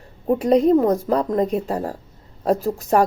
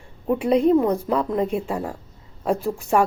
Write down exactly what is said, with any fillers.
कुठलंही मोजमाप न घेताना अचूक साग